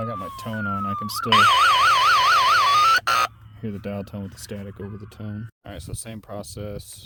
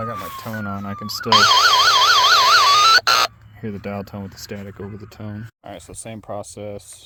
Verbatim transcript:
I got my tone on, I can still hear the dial tone with the static over the tone. Alright, so same process.